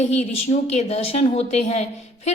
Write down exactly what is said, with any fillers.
ही ऋषियों के दर्शन होते हैं। फिर